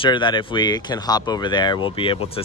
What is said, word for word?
Sure that if we can hop over there, we'll be able to